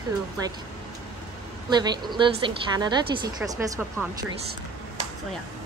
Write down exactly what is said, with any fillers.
who like living lives in Canada to see Christmas with palm trees. So yeah.